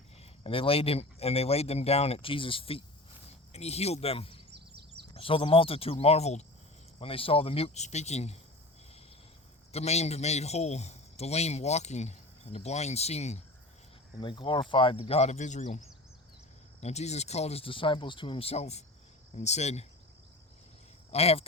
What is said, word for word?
and they laid him and they laid them down at Jesus' feet, and he healed them. So the multitude marveled when they saw the mute speaking, the maimed made whole, the lame walking, and the blind seeing, and they glorified the God of Israel. Now Jesus called his disciples to himself and said, I have